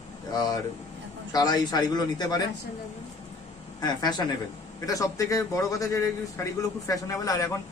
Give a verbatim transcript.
আর তারা এই শাড়িগুলো নিতে পারেন। হ্যাঁ ফ্যাশনেবল, এটা সব থেকে বড় কথা যে শাড়িগুলো খুব ফ্যাশনেবল। আর এখন